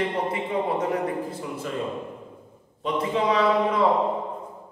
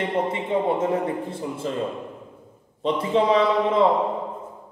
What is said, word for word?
ପଥିକ ବଦଳେ ଦେଖି ସଂଶୟ। ପଥିକମାନଙ୍କର